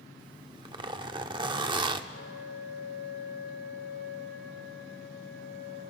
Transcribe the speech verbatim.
(no speech)